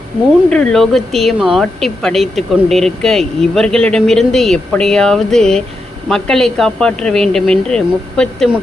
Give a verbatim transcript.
மூன்று லோகத்தையும் ஆட்டி படைத்து கொண்டிருக்க இவர்களிடமிருந்து எப்படியாவது மக்களை காப்பாற்ற வேண்டுமென்று முப்பத்து